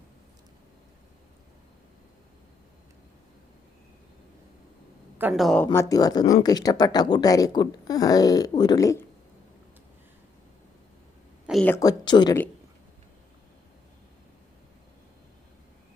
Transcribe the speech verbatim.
കണ്ടോ മത്തി വറുത്തത്? നിങ്ങൾക്ക് ഇഷ്ടപ്പെട്ട കൂട്ടുകാരി ഉരുളി, നല്ല കൊച്ചുരുളി.